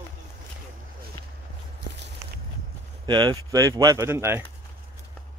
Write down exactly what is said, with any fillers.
Yeah, they've, they've weathered, haven't they?